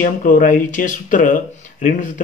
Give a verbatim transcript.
क्लोराईडचे सूत्र, रेणूसूत्र